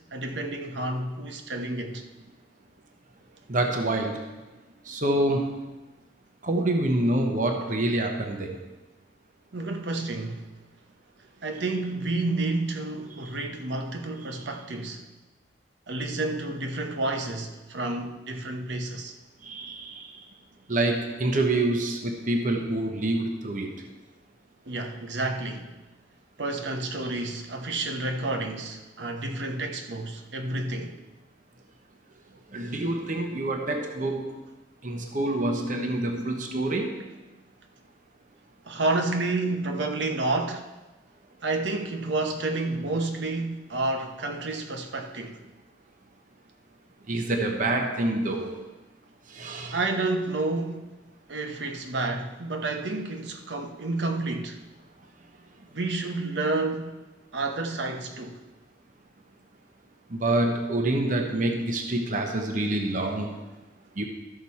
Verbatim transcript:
uh, depending on who is telling it. That's wild. So, how do we know what really happened there? Good question. I think we need to read multiple perspectives, uh, listen to different voices from different places. Like interviews with people who lived through it. Yeah, exactly. Personal stories, official recordings, uh, different textbooks, everything. Do you think your textbook in school was telling the full story? Honestly, probably not. I think it was telling mostly our country's perspective. Is that a bad thing though? I don't know if it's bad, but I think it's com- incomplete. We should learn other sides too. But wouldn't that make history classes really long? You